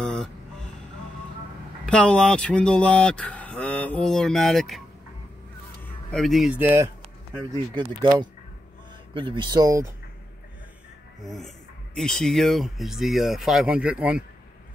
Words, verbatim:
Uh, power locks, window lock, uh, all automatic. Everything is there. Everything is good to go. Good to be sold. Uh, E C U is the uh, five hundred one.